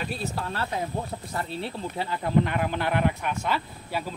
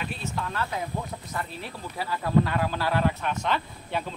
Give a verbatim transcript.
Jadi istana tembok sebesar ini, kemudian ada menara-menara raksasa yang kemudian